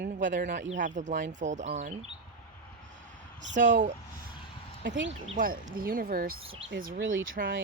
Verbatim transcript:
whether or not you have the blindfold on. So I think what the universe is really trying